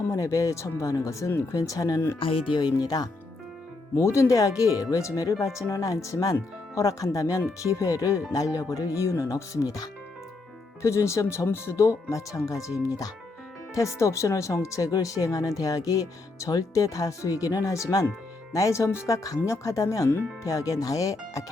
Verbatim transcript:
커먼앱에 첨부하는 것은 괜찮은 아이디어입니다. 모든 대학이 레주메를 받지는 않지만 허락한다면 기회를 날려버릴 이유는 없습니다. 표준시험 점수도 마찬가지입니다. 테스트 옵셔널 정책을 시행하는 대학이 절대 다수이기는 하지만 나의 점수가 강력하다면 대학에 나의